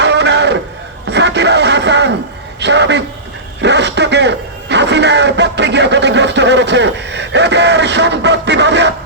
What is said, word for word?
সাকিব আল হাসান স্বাভাবিক রাষ্ট্রকে হাসিনার পক্ষে গিয়ে ক্ষতিগ্রস্ত করেছে। এদের সম্পত্তি বাজেয়াপ্ত